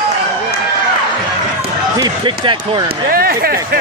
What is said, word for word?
He picked that corner, man. Yeah.